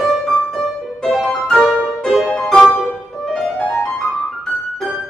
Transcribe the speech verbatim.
(no speech)